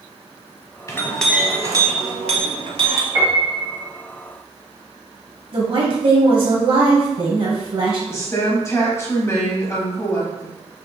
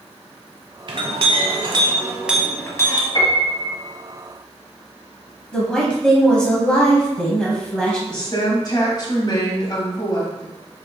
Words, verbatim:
The white thing was a live thing of flesh. The stamp tax remained uncollected.